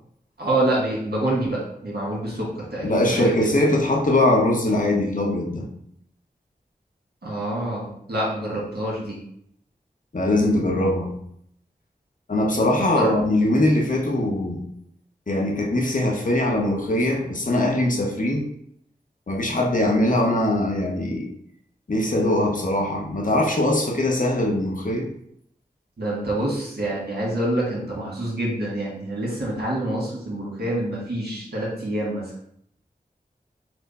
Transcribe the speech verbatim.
اه لا، بيبقى بني بقى، بيبقى معمول بالسكر لا، تقريبا، حاجه كده. الشركسية بتتحط بقى على الرز العادي الأبيض ده. اه لا، مجربتهاش دي. لا، لازم تجربها. أنا بصراحة جر... اليومين اللي فاتوا يعني كانت نفسي هفاني على ملوخية، بس أنا أهلي مسافرين، مفيش حد يعملها، وأنا يعني نفسي أدوقها بصراحة. ما تعرفش وصفة كده سهلة للملوخية؟ ده انت بص، يعني عايز اقول لك انت محظوظ جدا، يعني انا لسه متعلم وصفة الملوخية من ما فيش تلات ايام مثلا.